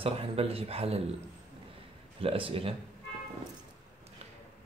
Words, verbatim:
صراحة نبلش بحل الأسئلة.